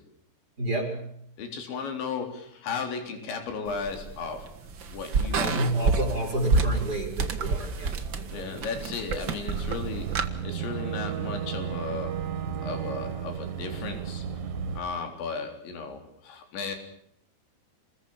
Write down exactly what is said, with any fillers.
Yep. They just want to know how they can capitalize off what you off of, off of the current wave that you are. Yeah. Yeah, that's it. I mean, it's really it's really not much of a of a of a difference. Uh, but you know, man.